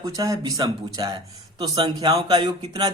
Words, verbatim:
पूछा है, विषम पूछा है। तो संख्याओं का योग कितना